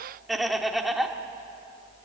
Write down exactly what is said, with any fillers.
(no speech)